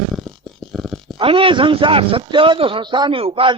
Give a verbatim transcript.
અને સંસાર સત્ય હોય તો સંસારની ઉપાધિ